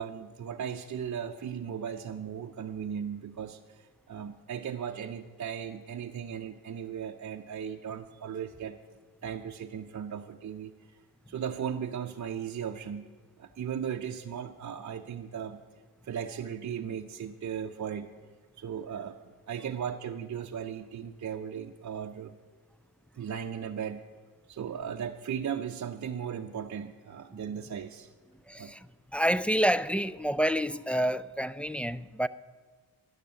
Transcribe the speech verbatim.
What I still uh, feel mobiles are more convenient because um, I can watch anytime, anything, any, anywhere, and I don't always get time to sit in front of a T V. So the phone becomes my easy option. Uh, even though it is small, uh, I think the flexibility makes it uh, for it. So uh, I can watch uh, videos while eating, traveling, or uh, lying in a bed. So uh, that freedom is something more important uh, than the size. What? I feel agree mobile is uh, convenient, but